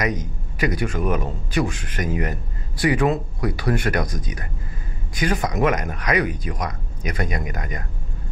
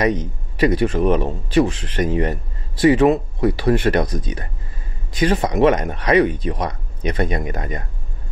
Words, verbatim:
猜疑，这个就是恶龙，就是深渊，最终会吞噬掉自己的。其实反过来呢，还有一句话也分享给大家：